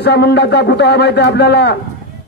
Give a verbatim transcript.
बिरसा मुंडाचा पुतळा माहिती आपल्याला